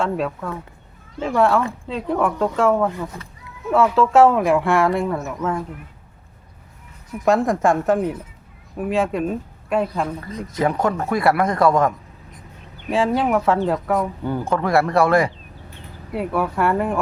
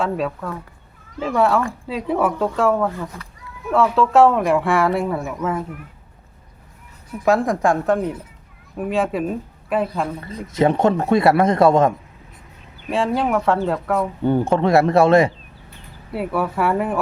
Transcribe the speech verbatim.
ปันแบบเก่าได้ว่าเอ้านี่คือออกตัวเก่าว่ะออกตัวเก่าแล้วหาหนึ่งนั่นแหละว่าจริงปันสั่นๆซ้ำนี่แหละมันเมียขึ้นใกล้คันเสียงคนคุยกันนั่นคือเก่าป่ะครับแม่นยังมาฟันแบบเก่าอืมคนคุยกันคือเก่าเลยนี่ออกหาหนึ่ง